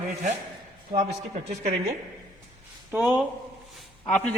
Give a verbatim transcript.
wait है, तो आप इसकी प्रैक्टिस करेंगे तो आपने